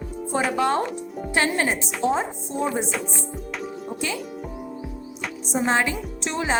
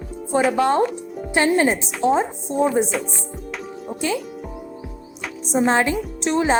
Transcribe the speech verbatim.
for about ten minutes or four whistles. Okay. So I'm adding two